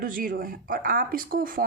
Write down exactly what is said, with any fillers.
zero है और आप इसको